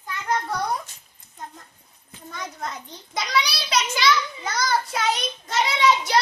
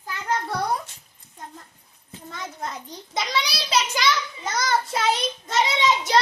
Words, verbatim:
सार्वभौम समाजवादी धर्मनिरपेक्ष लोकशाही गणराज्य